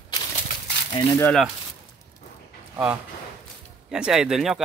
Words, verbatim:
Ayun na dolo. Oh. Yan si idol nyo.